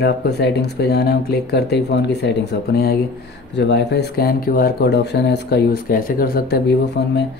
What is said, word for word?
आपको सेटिंग्स पे जाना है, क्लिक करते ही फ़ोन की सेटिंग्स ओपन हो जाएगी। तो जो wifi scan QR code option है उसका यूज़ कैसे कर सकते हैं वीवो फ़ोन में,